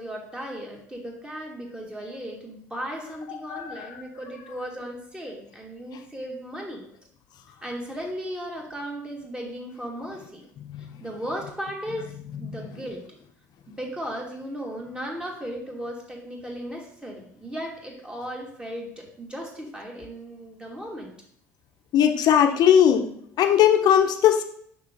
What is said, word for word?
You're tired, take a cab because you're late, buy something online because it was on sale and you save money. And suddenly your account is begging for mercy. The worst part is the guilt because you know none of it was technically necessary, yet it all felt justified in the moment. Exactly. And then comes the